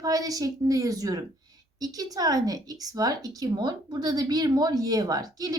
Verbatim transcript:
payda şeklinde yazıyorum. iki tane X var, iki mol. Burada da bir mol Y var. Gelip